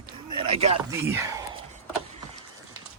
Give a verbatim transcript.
And then I got the